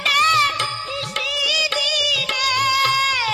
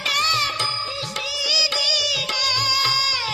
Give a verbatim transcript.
(no speech)